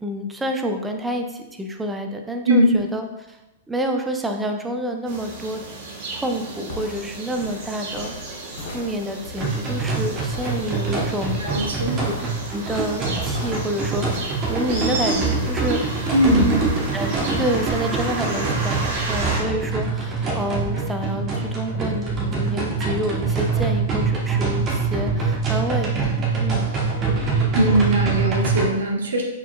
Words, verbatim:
嗯，算是我跟他一起提出来的，但就是觉嗯。得没有说想象中的那么多痛苦，或者是那么大的负面的结局。就是心里有一种无名的气，或者说无名的感觉，就是嗯。嗯，对，现在真的很难去表达出来。所以说，呃，想要去通过你能给予我一些建议，或者是一些安慰吧，嗯。嗯，了解了，确